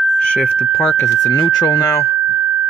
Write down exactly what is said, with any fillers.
Shift to park because it's a neutral now.